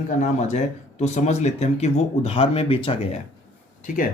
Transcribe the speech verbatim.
का नाम आ जाए तो समझ लेते हैं हम कि वो उधार में बेचा गया है, ठीक है।